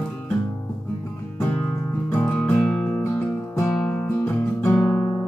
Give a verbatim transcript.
(no speech)